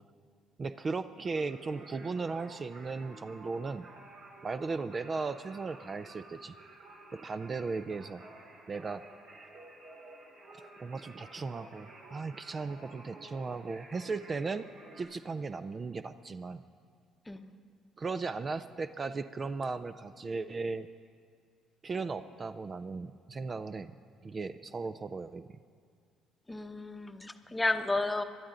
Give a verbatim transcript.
근데 그렇게 좀 구분을 할 수 있는 정도는 말 그대로 내가 최선을 다했을 때지. 그 반대로 얘기해서 내가 뭔가 좀 대충하고, 아, 귀찮으니까 좀 대충하고 했을 때는 찝찝한 게 남는 게 맞지만, 응. 그러지 않았을 때까지 그런 마음을 가질 필요는 없다고 나는 생각을 해. 이게 서로 서로에게. 음, 그냥 너